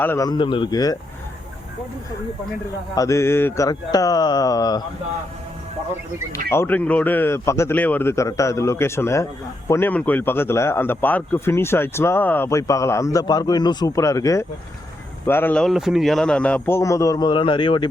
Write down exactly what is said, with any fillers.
வேலை நடந்துன்னு இருக்கு. அது கரெக்டாக அவுட்ரிங் ரோடு பக்கத்துலேயே வருது. கரெக்டாக இது லொக்கேஷனு பொன்னியம்மன் கோயில் பக்கத்தில். அந்த பார்க்கு ஃபினிஷ் ஆயிடுச்சுன்னா போய் பார்க்கலாம். அந்த பார்க்கும் இன்னும் சூப்பராக இருக்குது, வேறு லெவலில் ஃபினிஷ். ஏன்னா நான் போகும்போது வரும்போதெல்லாம் நிறைய வாட்டி